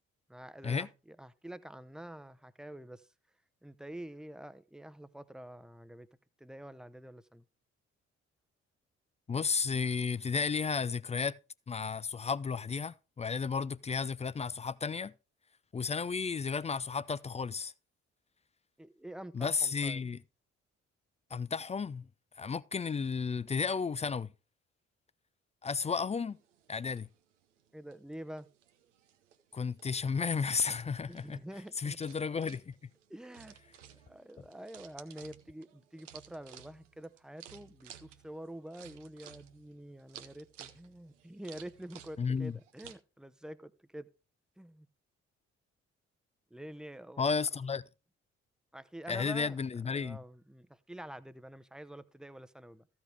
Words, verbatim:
ه ده أنا إيه؟ هاحكي هاحكي لك عنها حكاوي بس، أنت إيه إيه أ إيه أحلى فترة عجبتك ابتدائي والّا إعدادي والّا ثانوي؟ بص، ابتدائي ليها ذكريات مع صحاب لوحديها، واعدادي برضو ليها ذكريات مع صحاب تانية، وثانوي ذكريات مع صحاب تالتة خالص. إيه إيه بس أمتعهم طيب؟ امتعهم ممكن الابتدائي وثانوي، اسوأهم اعدادي. إيه ده ليه بقى؟ كنت شمام بس بس مش للدرجة دي. أيوه يا عم، هي بتيجي بتيجي فترة على الواحد كده في حياته بيشوف صوره بقى يقول يا ديني أنا يا ريتني يا ريتني ما كنت كده، مم. أنا إزاي كنت كده؟ ليه ليه اه يا هو اسطى والله. أحكي أنا اعدادي ديت بقى بالنسبة لي، آه، احكِ لي على إعدادي بقى، أنا مش عايز ولا ابتدائي ولا ثانوي بقى.